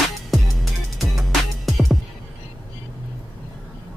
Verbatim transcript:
(no speech)